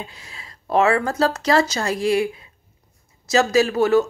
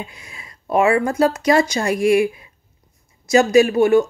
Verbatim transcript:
और मतलब क्या चाहिए, जब दिल बोलो